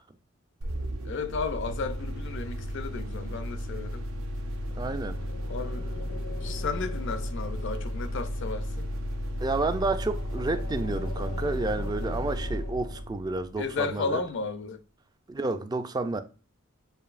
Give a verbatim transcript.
Evet abi, Azer Bülbül'ün remixleri de güzel. Ben de severim. Aynen. Abi sen ne dinlersin abi, daha çok ne tarz seversin? Ya ben daha çok rap dinliyorum kanka. Yani böyle ama şey old school biraz Ezel doksanlar falan rap. mı abi? Yok doksanlar.